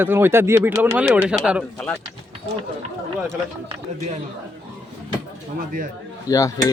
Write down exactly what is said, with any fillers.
তখন ওইটা দিয়ে বিট লবণ মারলে ওটার সাথে আরো ইয়া হে